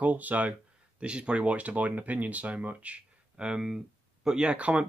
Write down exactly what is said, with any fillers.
So this is probably why it's dividing opinion so much. Um, but yeah, comment